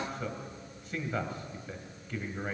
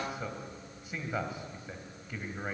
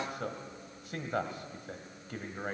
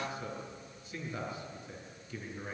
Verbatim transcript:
Think that, he said, giving Doraemon